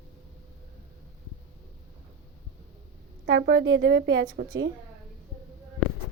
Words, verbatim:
তারপরে দিয়ে দেবে পেঁয়াজ কুচি।